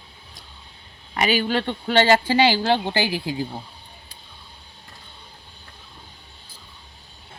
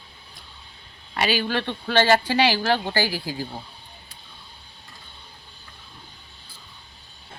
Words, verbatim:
আর এগুলো তো খোলা যাচ্ছে না, এগুলো গোটাই রেখে দিব।